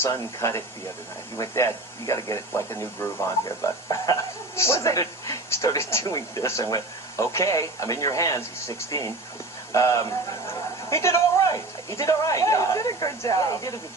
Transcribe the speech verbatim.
son cut it the other night. He went, Dad, you got to get it like a new groove on here. But started, started doing this and went, okay, I'm in your hands. He's sixteen. Um, he did all right. He did all right. Yeah, yeah. He did a good job. Yeah, he did a good job.